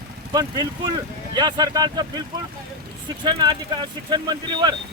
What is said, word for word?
पण बिलकुल या सरकारचं बिलकुल शिक्षण अधिकार शिक्षण मंत्रीवर